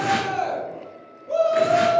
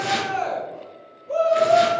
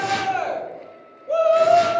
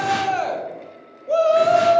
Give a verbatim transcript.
(no speech)